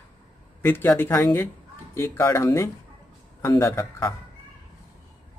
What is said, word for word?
फिर क्या दिखाएंगे, एक कार्ड हमने अंदर रखा,